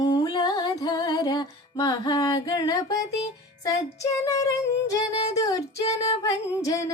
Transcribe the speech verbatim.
ಮೂಲಾಧಾರ ಮಹಾಗಣಪತಿ ಸಜ್ಜನ ರಂಜನ ದುರ್ಜನ ಭಂಜನ